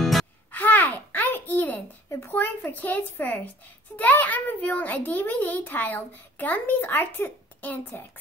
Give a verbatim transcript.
Hi, I'm Eden, reporting for Kids First. Today I'm reviewing a D V D titled Gumby's Arctic Antics.